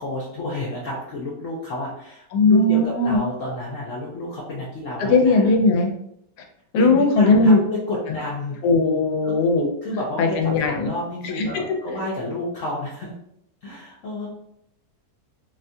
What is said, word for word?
โค้ชด้วยนะครับ คือลูก ๆ เขาอะ อ๋รุ่นเดียวกับเราอ ตอนนั้นน่ะ แล้วลูก ๆ เขาเป็นนักกีฬาว่แล้วไดา้ยนเรียน้ด้วยไหม? ำ เรียนดลู้วยก ๆ เขกาัได้มนครา ับ ไปกดดัน โอ้โฮ ก็คือ คือแบบว่ไาไปกันใหญ่ ว่ายสอง รอบนี่คือแบบก็ว่ายกับลูกเขา นะ เออ